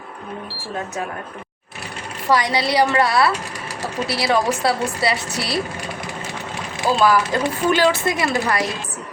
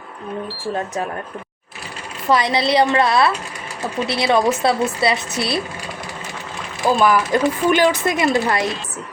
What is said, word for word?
আমি চুলার জ্বালা একটু। ফাইনালি আমরা পুডিংয়ের অবস্থা বুঝতে আসছি। ও মা, এখন ফুলে উঠছে কেন ভাই।